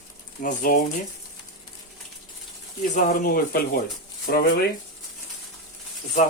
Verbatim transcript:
назовні і загорнули фольгою. Провели, загорнули.